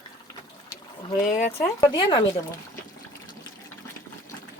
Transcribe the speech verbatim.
হয়ে গেছে দিয়ে নামিয়ে দেবো।